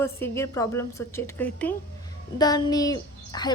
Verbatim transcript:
severe problems వచ్చేటికైతే దాన్ని